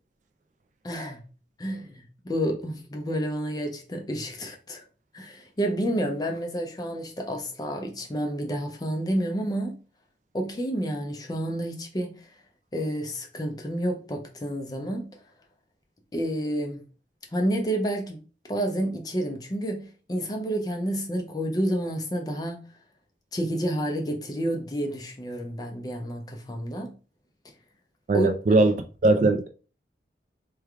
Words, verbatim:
Bu, bu böyle bana gerçekten ışık tuttu. Ya bilmiyorum, ben mesela şu an işte asla içmem bir daha falan demiyorum ama okeyim yani, şu anda hiçbir e, sıkıntım yok baktığın zaman. E, ha nedir, belki bazen içerim çünkü insan böyle kendine sınır koyduğu zaman aslında daha çekici hale getiriyor diye düşünüyorum ben bir yandan kafamda. O Aynen. Kural zaten